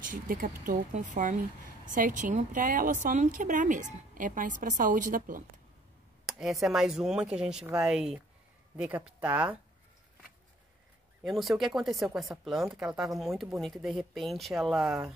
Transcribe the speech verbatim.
decapitou conforme certinho, pra ela só não quebrar mesmo. É mais pra saúde da planta. Essa é mais uma que a gente vai decapitar. Eu não sei o que aconteceu com essa planta, que ela tava muito bonita e de repente ela